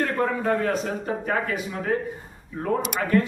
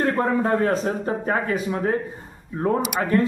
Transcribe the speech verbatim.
requirement हवी असेल तर त्या केसमध्ये लोन अगेन्स्ट